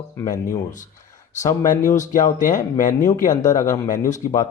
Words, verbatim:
Menus. सब menus क्या होते हैं? मेन्यू के अंदर अगर हम मेन्यूज़ की बात